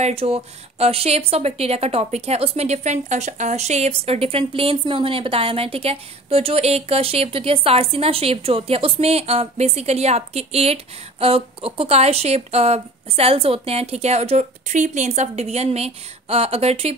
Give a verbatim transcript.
जो shapes of bacteria का topic है उसमें डिफरेंट शेप्स और डिफरेंट प्लेन्स में उन्होंने बताया मैं, ठीक है। तो जो एक शेप जो होती है सार्सिना शेप जो होती है उसमें बेसिकली आपके एट कोकाई शेप्ड सेल्स होते हैं, ठीक है। और जो थ्री प्लेन्स ऑफ डिवीजन में अगर थ्री